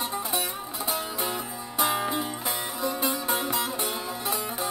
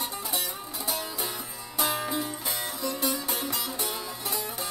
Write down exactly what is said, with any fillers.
(no speech)